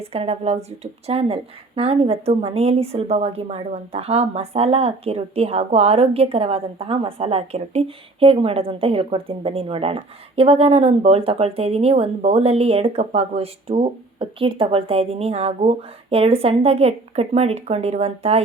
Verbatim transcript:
Kannada vlogs YouTube channel. ನಾನಿವತ್ತು ಮನೆಯಲ್ಲಿ ಸುಲಭವಾಗಿ ಮಾಡುವಂತಹ ಮಸಾಲ ಅಕ್ಕಿ ರೊಟ್ಟಿ ಹಾಗೂ ಆರೋಗ್ಯಕರವಾದಂತಹ ಮಸಾಲ ಅಕ್ಕಿ ರೊಟ್ಟಿ ಹೇಗೆ ಮಾಡೋದು ಅಂತ ಹೇಳ್ಕೊಡ್ತೀನಿ, ಬನ್ನಿ ನೋಡೋಣ. ಇವಾಗ ನಾನೊಂದು ಬೌಲ್ ತಗೊಳ್ತಾ ಇದ್ದೀನಿ. ಒಂದು ಬೌಲಲ್ಲಿ ಎರಡು ಕಪ್ ಆಗುವಷ್ಟು ಅಕ್ಕಿ ಹಿಟ್ಟು ತಗೊಳ್ತಾ ಇದ್ದೀನಿ ಹಾಗೂ ಎರಡು ಸಣ್ಣದಾಗಿ ಕಟ್ ಮಾಡಿ ಇಟ್ಕೊಂಡಿರುವಂಥ